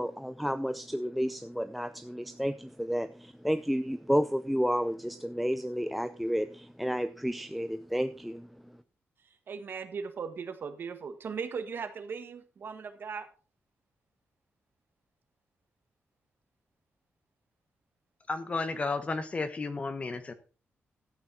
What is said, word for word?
on how much to release and what not to release. Thank you for that. Thank you. you both of you all were just amazingly accurate, and I appreciate it. Thank you. Amen. Beautiful, beautiful, beautiful. Tamika, you have to leave, woman of God. I'm going to go. I was going to say a few more minutes.